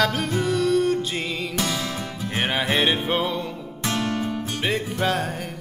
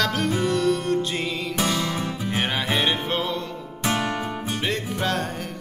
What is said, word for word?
blue jeans, and I headed for the big prize.